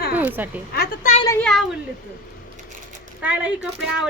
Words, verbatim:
साठी. आता ताईला ही आवडले तर ताईला ही कपडे आवडले.